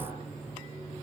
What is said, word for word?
(no speech)